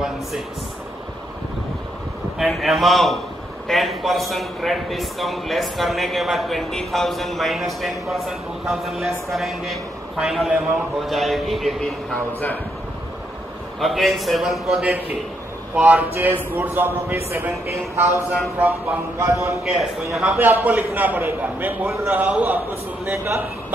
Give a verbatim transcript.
one six. And amount ten percent trade discount less करने के बाद twenty thousand minus ten percent two thousand less करेंगे, final amount हो जाएगी eighteen thousand. Again seventh को देखिए, purchase goods of rupees seventeen thousand from Pankaj on cash. तो यहाँ पे आपको लिखना पड़ेगा, मैं बोल रहा हूँ आपको सुनने का